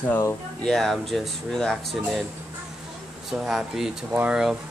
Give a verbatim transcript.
So yeah, I'm just relaxing and so happy tomorrow.